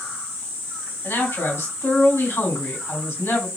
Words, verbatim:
And after I was thoroughly hungry, I was never